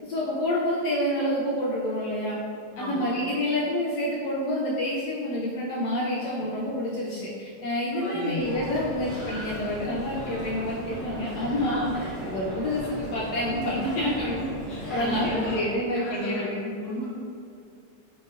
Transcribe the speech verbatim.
So அப்போ போடும்போது தேவையான அளவு உப்பு போட்டுருக்கோம் இல்லையா? அந்த ஆமா. மாரி இது எல்லாத்தையும் சேர்த்து போடும்போது அந்த டேஸ்ட்டே கொஞ்சம் டிஃப்ரெண்ட்டா மாறிடுச்சு. அவங்களுக்கு ரொம்ப பிடிச்சிருச்சு. அ இதுதான் நீ வேற ஏதாவது முயற்சி பண்ணீங்க இந்த வாட்டி நல்லாயிருக்கு அப்படின்ற மாரி கேட்டாங்க. ஆமா. ஒரு புது ரெசிபி பார்த்தேன் பண்ணேன் அப்படின்னு. அதான் நான் இதே மாரி பண்ணேன் அப்படின்னு.